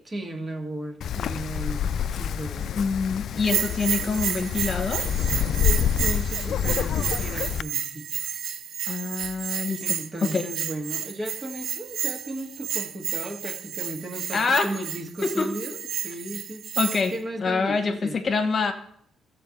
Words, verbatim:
Sí, la board. ¿Y eso tiene como un ventilador? Ah, listo. Entonces, okay. Bueno, ya con eso ya tienes tu computador, prácticamente no está ah. como el disco sólido. Sí, sí. Ok. Ah, yo pensé que era más.